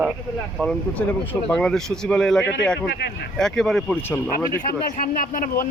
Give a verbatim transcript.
পালন করছেন এবং বাংলাদেশ সচিবালয় এলাকাটি এখন একেবারে পরিচ্ছন্ন আমরা দেখতে পাচ্ছি।